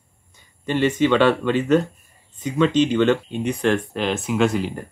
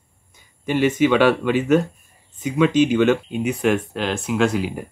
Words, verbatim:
Then let's see what are what is the sigma T developed in this uh, uh, single cylinder.